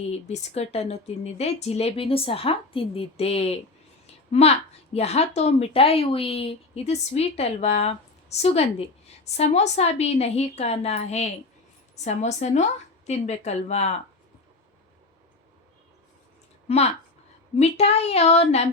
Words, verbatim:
ಬಿಸ್ಕಟನ್ನು ತಿಂದಿದ್ದೆ, ಜಿಲೇಬಿನೂ ಸಹ ತಿಂದಿದ್ದೆ. ಮ ಯಹ ತೋ ಮಿಠಾಯಿ ಹುಯಿ, ಇದು ಸ್ವೀಟ್ ಅಲ್ವಾ. ಸುಗಂಧಿ ಸಮೋಸ ಬಿ ನಹಿ ಖಾನಾ ಹೇ, ಸಮೋಸನೂ ತಿನ್ಬೇಕಲ್ವಾ. ಮ ಮಿಠಾಯಿ ಔರ್